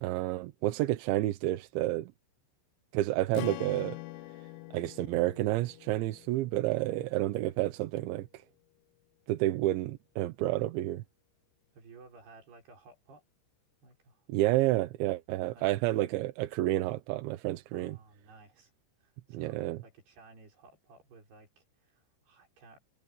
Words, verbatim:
Um, what's like a Chinese dish that, because I've had like a, I guess Americanized Chinese food, but I, I don't think I've had something like that they wouldn't have brought over here. Have you ever had like a hot pot? Like Yeah, yeah, yeah, I have. a, I've like, had like a, a Korean hot pot. My friend's Korean. oh, nice. So Yeah. like a Chinese hot pot with like, I can't.